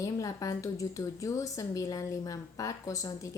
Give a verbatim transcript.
delapan tujuh tujuh sembilan lima empat nol tiga